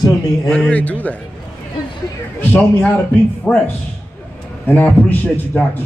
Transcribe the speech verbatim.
to me. Why and do they do that? Show me how to be fresh. And I appreciate you, Doctor